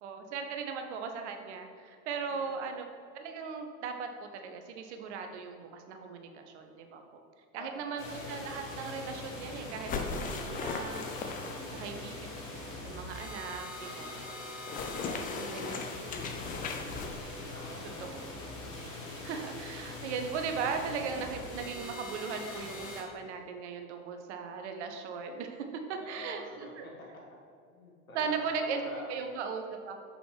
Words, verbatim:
Oo, swerte rin naman po ako sa kanya. Pero ano, talagang dapat po talaga sinisigurado yung bukas na komunikasyon, 'di ba po? Kahit naman po sa lahat ng relasyon 'yan, eh, kahit sa pamilya, sa kaibigan, sa mga anak, 'di ba? Totoo. Ayan po, 'di ba, talagang naki naging makabuluhan po yung usapan natin ngayon tungkol sa relasyon. Sana po nag-enjoy kayong kausap ako.